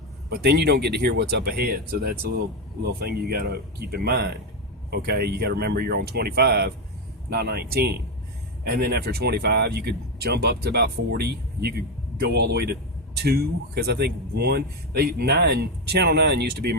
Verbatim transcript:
But then you don't get to hear what's up ahead. So that's a little little thing you got to keep in mind. Okay, you got to remember you're on twenty-five, not nineteen. And then after twenty-five, you could jump up to about forty. You could go all the way to two, because I think one, they nine, Channel nine used to be